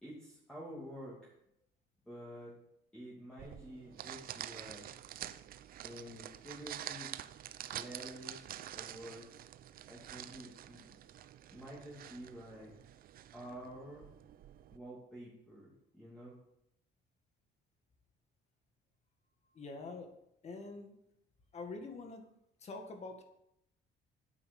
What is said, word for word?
It's our work, but it might be just like in figurative letters or I think it might just be like our wallpaper, you know? Yeah, and I really want to talk about